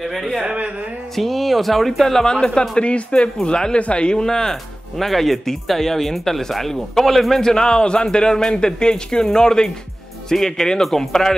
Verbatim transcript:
Debería. Pues debe de... Sí, o sea, ahorita la banda cuatro. Está triste, pues dales ahí una... Una galletita y aviéntales algo. Como les mencionábamos anteriormente, T H Q Nordic sigue queriendo comprar